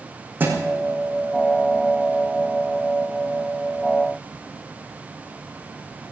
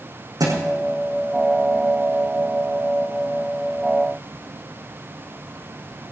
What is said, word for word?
(no speech)